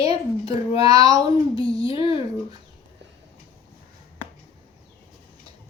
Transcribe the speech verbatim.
A brown bear.